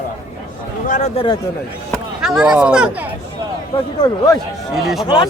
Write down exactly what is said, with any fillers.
ইলিশ মাছ